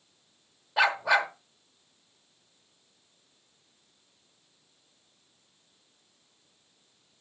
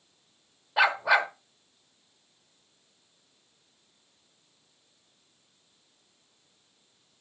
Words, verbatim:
(no speech)